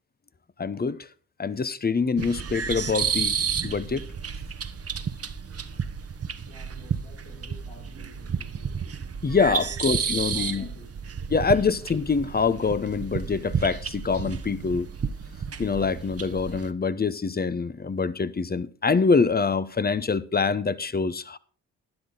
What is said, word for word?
I'm good. I'm just reading a newspaper about the budget. Yeah, of Yes. course, you know the yeah, I'm just thinking how government budget affects the common people. You know, like you know, the government budget is an budget is an annual uh, financial plan that shows